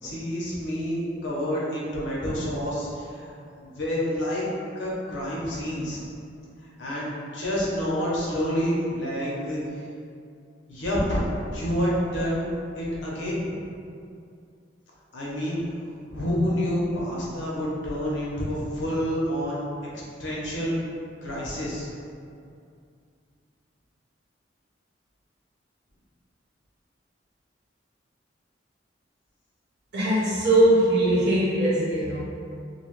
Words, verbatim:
sees me covered in tomato sauce with like uh, crime scenes and just nod slowly like, yup, you are done it again. I mean, who knew pasta would turn into a full on existential crisis? That's so hilarious, you know.